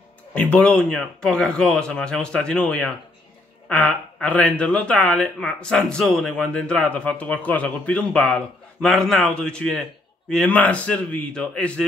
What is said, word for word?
Il Bologna, poca cosa, ma siamo stati noi a, a, a renderlo tale. Ma Sansone, quando è entrato, ha fatto qualcosa, ha colpito un palo. Ma Arnautovic viene, viene mal servito e si deve